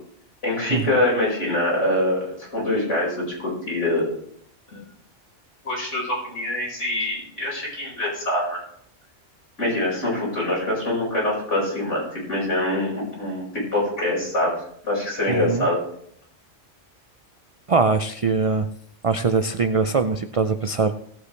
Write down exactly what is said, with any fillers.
em que Uhum. fica, imagina, uh, ficam dois gajos a discutir uh, com as suas opiniões e eu achei que engraçado, mano. Imagina, se no futuro nós ficássemos num canal tipo assim, mano, tipo, imagina um, um, um tipo podcast, sabes? Acho que seria Yeah. engraçado. Pá, acho que, eh, acho que até seria engraçado, mas tipo, estás a pensar.